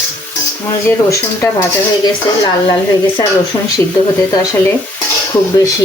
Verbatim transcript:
আমার যে রসুনটা ভাজা হয়ে গেছে, লাল লাল হয়ে গেছে, আর রসুন সিদ্ধ হতে তো আসলে খুব বেশি